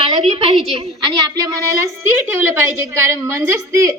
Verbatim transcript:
बाळगली पाहिजे आणि आपल्या मनाला स्थिर ठेवलं पाहिजे, कारण मन जर स्थिर